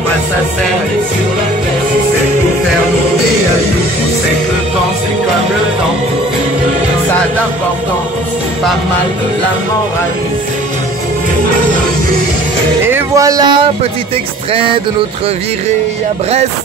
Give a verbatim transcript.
Moi ça sert les sur la terre, c'est pour faire mourir nous. On sait que le vent c'est comme le temps, ça d'importance, pas mal de la morale. Et voilà, petit extrait de notre virée à Brest.